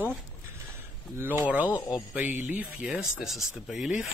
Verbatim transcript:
Laurel or bay leaf. Yes, this is the bay leaf.